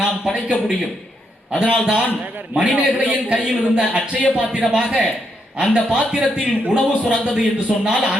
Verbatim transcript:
நாம் படைக்க முடியும். அதனால்தான் மணிமேகலையின் கையில் இருந்த அட்சய பாத்திரமாக அந்த பாத்திரத்தில் உணவு சுரந்தது என்று சொன்னால்